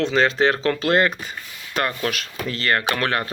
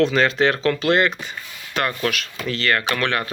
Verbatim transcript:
Повний ар те ер-комплект, також є акумулятор.